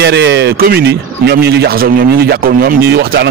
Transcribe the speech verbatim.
commune yi ñoom ñu ngi jaxasoo ñoom ñu ngi jàkkoo ñoom ñu ngi waxtaan